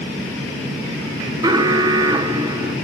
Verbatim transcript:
(no speech)